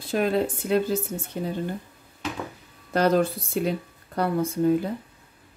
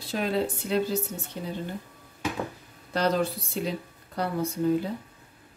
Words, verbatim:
Şöyle silebilirsiniz kenarını. Daha doğrusu silin. Kalmasın öyle.